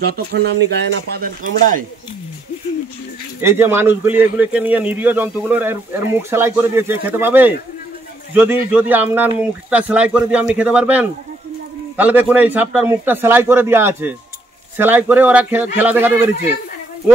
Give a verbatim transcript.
যতক্ষণ আপনি গায়ে না পাদের কামড়ায় এই যে মানুষগুলি এগুলোকে নিয়ে নিরীহ জন্তুগুলোর এর মুখ সেলাই করে দিয়েছে, খেতে পাবে? যদি যদি আপনার মুখটা সেলাই করে দিয়ে আপনি খেতে পারবেন? তাহলে দেখুন এই সাপটার মুখটা সেলাই করে দেওয়া আছে, সেলাই করে ওরা খেলা দেখাতে পেরেছে।